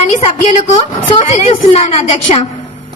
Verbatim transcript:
అని సభ్యులకు సూచిస్తున్నాను అధ్యక్ష.